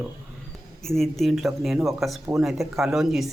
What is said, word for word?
ఇది దీంట్లోకి నేను ఒక స్పూన్ అయితే కలోంజీ